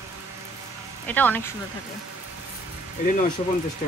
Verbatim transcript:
এটা অনেক সুন্দর থাকে। এটা নয়শো পঞ্চাশ টাকা।